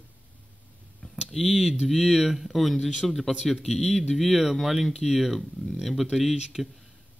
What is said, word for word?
и две, ой, не для часов, для подсветки, и две маленькие батареечки